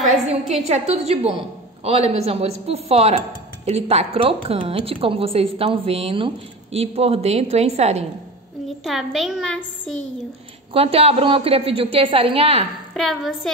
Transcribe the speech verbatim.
Cafézinho quente é tudo de bom. Olha, meus amores, por fora ele tá crocante, como vocês estão vendo. E por dentro, hein, Sarinha? Ele tá bem macio. Enquanto eu abro um, eu queria pedir o quê, Sarinha? Pra você